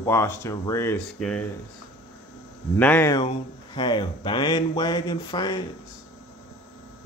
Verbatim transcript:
Washington Redskins now have bandwagon fans.